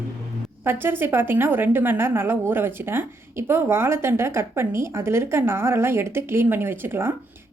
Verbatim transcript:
பச்சரிசி பார்த்திங்கன்னா ஒரு ரெண்டு மணி நேரம் நல்லா ஊற வச்சுட்டேன். இப்போ வாழைத்தண்டை கட் பண்ணி அதில் இருக்க நாரெல்லாம் எடுத்து க்ளீன் பண்ணி வச்சுக்கலாம்.